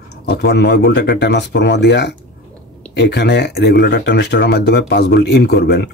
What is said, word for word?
অথবা নয় ভোল্ট একটা ট্রান্সফরমার দিয়া এখানে রেগুলেটর ট্রানজিস্টরের মাধ্যমে পাঁচ ভোল্ট ইন করবেন।